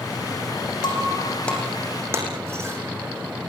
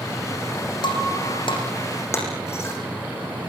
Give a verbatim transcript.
(no speech)